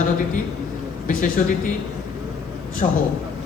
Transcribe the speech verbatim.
অতিথি, বিশেষ অতিথি সহ